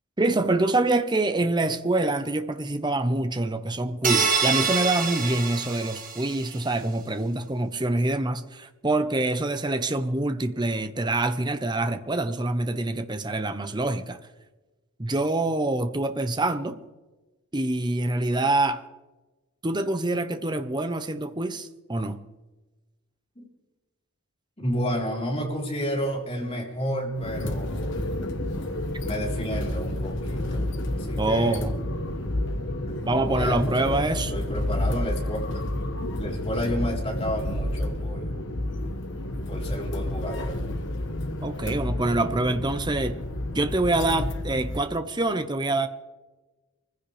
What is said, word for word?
Christopher, tú sabías que en la escuela antes yo participaba mucho en lo que son quiz y a mí se me daba muy bien eso de los quiz, tú sabes, como preguntas con opciones y demás, porque eso de selección múltiple te da al final, te da la respuesta, tú solamente tienes que pensar en la más lógica. Yo estuve pensando y en realidad, ¿tú te consideras que tú eres bueno haciendo quiz o no? Bueno, no me considero el mejor, pero me defiendo un poquito. Así que Oh, vamos a ponerlo a veamos, prueba eso. estoy preparado en la escuela. En la escuela yo me destacaba mucho por, por ser un buen jugador. Ok, vamos a ponerlo a prueba entonces. Yo te voy a dar eh, cuatro opciones y te voy a dar